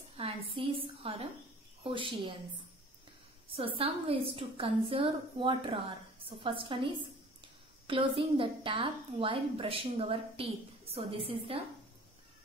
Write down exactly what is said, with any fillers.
and seas or oceans. So some ways to conserve water are, so first one is closing the tap while brushing our teeth. So this is the